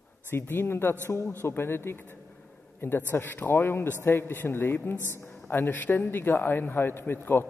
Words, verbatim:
Sie dienen dazu, so Benedikt, in der Zerstreuung des täglichen Lebens eine ständige Einheit mit Gott